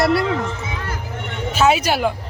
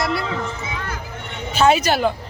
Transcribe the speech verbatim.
খাই চলো।